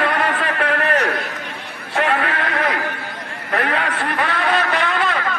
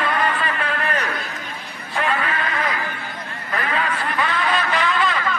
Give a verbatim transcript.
से पहले